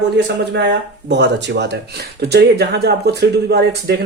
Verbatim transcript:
बोलिए समझ में आया? बहुत अच्छी बात है। तो चलिए जहां जहां आपको three to the power x देखने